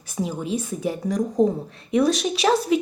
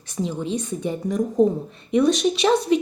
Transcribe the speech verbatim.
Снігурі сидять нерухомо і лише час від